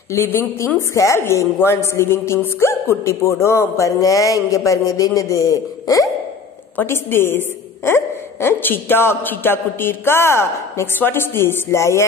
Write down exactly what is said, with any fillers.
living things have young ones. living things க்கு குட்டி போடும். பாருங்க இங்க பாருங்க இது என்னது? what is this? cheetah. cheetah குட்டி இருக்கா? next what is this? lion.